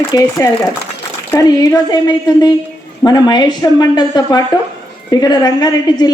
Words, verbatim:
కేసీఆర్ గారు. కానీ ఈరోజు ఏమవుతుంది, మన మహేశ్వరం మండలితో పాటు ఇక్కడ రంగారెడ్డి జిల్లా